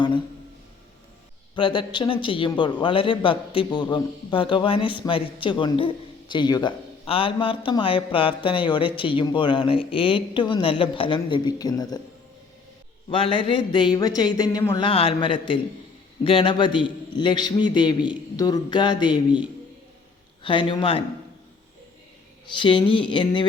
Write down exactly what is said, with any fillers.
ആണ്. പ്രദക്ഷിണം ചെയ്യുമ്പോൾ വളരെ ഭക്തിപൂർവം ഭഗവാനെ സ്മരിച്ചുകൊണ്ട് ചെയ്യുക. ആത്മാർത്ഥമായ പ്രാർത്ഥനയോടെ ചെയ്യുമ്പോഴാണ് ഏറ്റവും നല്ല ഫലം ലഭിക്കുന്നത്. വളരെ ദൈവചൈതന്യമുള്ള ആൽമരത്തിൽ ഗണപതി, ലക്ഷ്മി ദേവി, ദുർഗാദേവി, ഹനുമാൻ, ശനി എന്നിവ